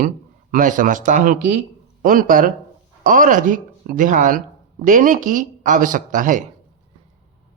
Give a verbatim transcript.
मैं समझता हूँ कि उन पर और अधिक ध्यान देने की आवश्यकता है।